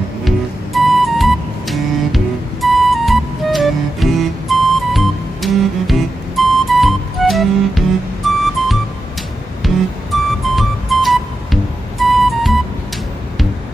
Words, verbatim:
(no speech)